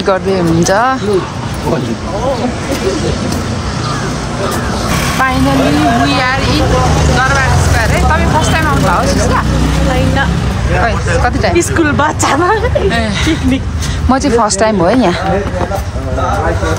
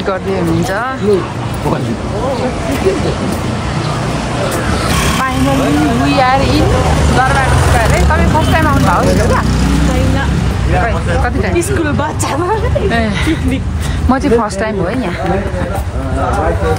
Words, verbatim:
गर्दै हुन्छ finally we are in दरबार स्क्वायर है तपाईँ फर्स्ट टाइम आउनु भएको कति टाइम स्कुल बच्चामा पिकनिक म चाहिँ फर्स्ट टाइम हो है यहाँ